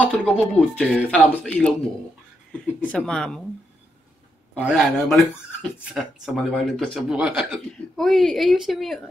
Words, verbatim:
Только попутче, salamat sa ilaw mo. Sama mo. Ayan, maliwanag sa, sa maliwanag ko sa buwan. Uy, ayusin mo yung